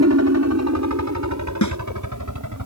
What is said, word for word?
(no speech)